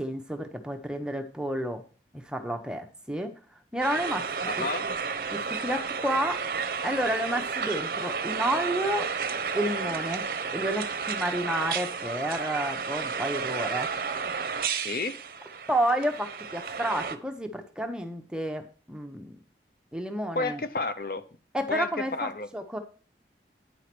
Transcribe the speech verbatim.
senso perché puoi prendere il pollo e farlo a pezzi. Mi erano rimasti questi filati qua, allora li ho messi dentro in olio e limone e li ho lasciati marinare per oh, un paio d'ore. Sì. Poi li ho fatti piastrati, così praticamente mh, il limone... Puoi anche farlo. E però come farlo. faccio?